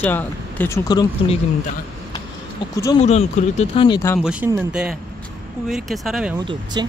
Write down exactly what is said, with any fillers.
자, 대충 그런 분위기입니다. 뭐 구조물은 그럴듯하니 다 멋있는데 왜 이렇게 사람이 아무도 없지?